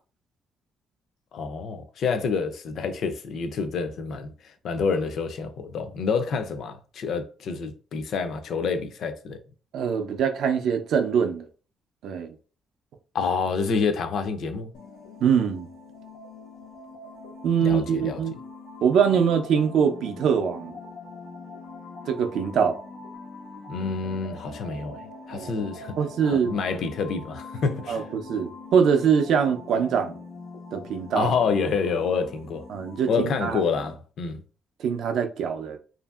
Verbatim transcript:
哦，现在这个时代确实 YouTube 真的是蛮蛮多人的休闲活动。你都看什么啊？呃，就是比赛嘛，球类比赛之类的。呃，比较看一些政论的，对，哦，就是一些谈话性节目。嗯了解了解。嗯，我不知道你有没有听过比特王这个频道，嗯，好像没有诶，他是或是买比特币的吗？呃不是，或者是像馆长的频道，哦，有有有，我有听过，嗯，你就我有看过啦，嗯，听他在屌的，